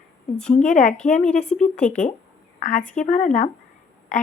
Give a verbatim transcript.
ঝিঙের একঘেয়েমি রেসিপির থেকে আজকে বানালাম